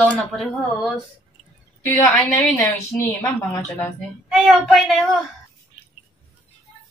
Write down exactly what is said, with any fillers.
na parehas. Tuy là anh nói với nào chị nè mang bằng ở chỗ đó thế. Hay ở bên này hả?